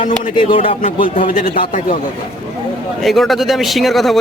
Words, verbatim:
আনুমানিক এই গরুটা আপনাকে বলতে হবে যে এটা দাঁতা কি অদাতা। এই গরুটা যদি আমি সিংহের কথা